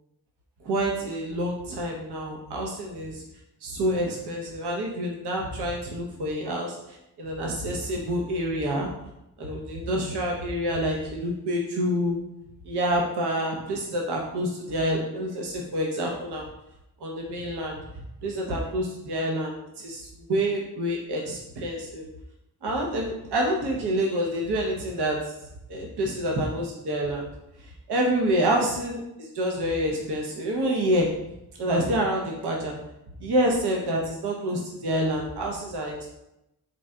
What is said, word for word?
quite a long time now. Housing is so expensive, and if you're now trying to look for a house in an accessible area, and the industrial area like Ilupeju, Yaba, places that are close to the island. Let's say, for example, now on the mainland, places that are close to the island, it is way, way expensive. I don't think, I don't think in Lagos they do anything that uh, places that are close to the island. Everywhere, housing is just very expensive. Even here, because I stay around the Baja, here, except that it's not close to the island, houses are expensive.